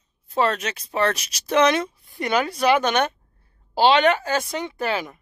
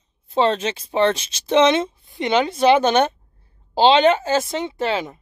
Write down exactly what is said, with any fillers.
Ford Export Titânio finalizada, né? Olha essa interna.